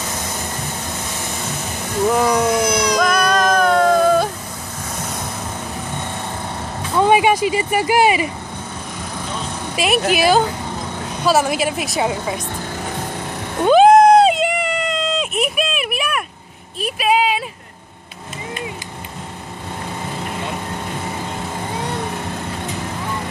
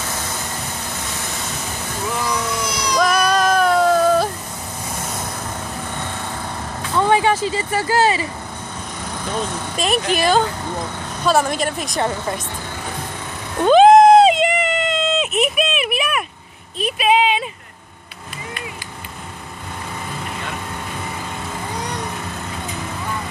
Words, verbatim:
Whoa! Whoa! Oh my gosh, you did so good. Thank you. Hold on, let me get a picture of him first. Woo! Yay! Ethan, mira! Ethan!